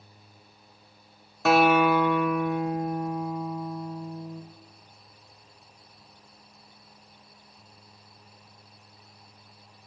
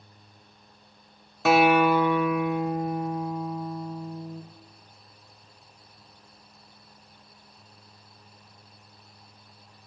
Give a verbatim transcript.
(no speech)